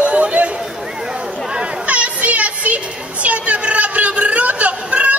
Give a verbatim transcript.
Eh sì, eh sì, siete proprio brutto, brutto.